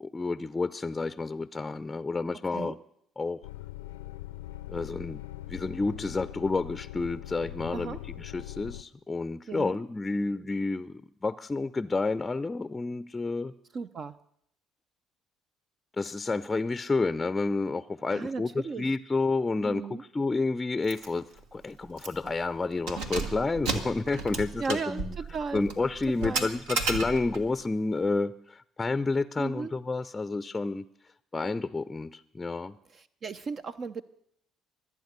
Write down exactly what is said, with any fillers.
über die Wurzeln, sage ich mal so, getan, ne? Oder manchmal Okay. auch, äh, so 'n wie so 'n Jutesack drüber gestülpt, sage ich mal, Aha. damit die geschützt ist. Und ja, Ja. die die wachsen und gedeihen alle und, äh Super. das ist einfach irgendwie schön, ne? Wenn man auch auf alten Ja, Fotos natürlich. sieht so und dann Mhm. guckst du irgendwie: „Ey, vor ey, guck mal, vor drei Jahren war die doch noch voll klein so, ne? Und jetzt ist Ja, das so ja, 'n so total, 'n Oschi mit total. weiß ich was für langen, großen, äh, Palmblättern und Mhm. so was. Also, ist schon beeindruckend, ja. Ja, ich finde auch, man wird